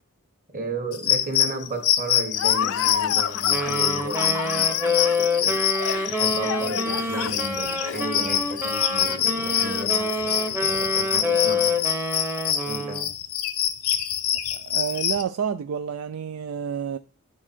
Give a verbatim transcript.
آه، لكن أنا باتفرج دايما يعني ب- بحب أتفرج الأفلام الكوميدي الخفيف اللي بيضحك آه، أكتر حاجة بسمعها. أنت؟ آه لا صادق والله يعني.